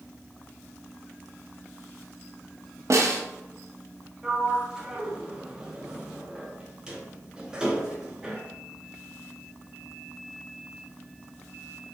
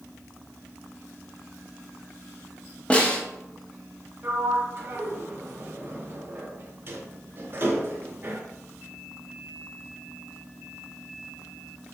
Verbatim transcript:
(no speech)